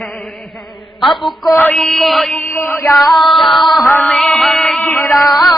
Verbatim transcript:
अब कोई क्या हमें गिरा